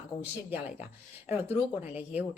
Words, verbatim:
အကုန်ရှင်းပြလိုက်တာအဲ့တော့သူတို့ကိုယ်တိုင်လည်းရဲကို